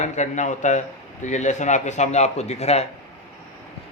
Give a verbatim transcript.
करना होता है। तो ये लेसन आपके सामने आपको दिख रहा है।